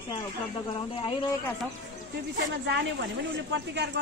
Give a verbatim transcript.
त्यहाँ उपलब्ध गराउँदै आइरहेका छौँ। त्यो विषयमा जान्यो भने पनि उसले प्रतिकार